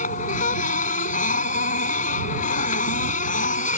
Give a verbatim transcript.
(no speech)